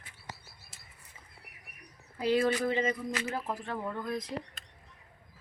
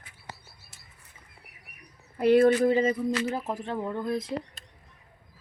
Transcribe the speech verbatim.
আর এই ওলকপিটা দেখুন বন্ধুরা কতটা বড় হয়েছে।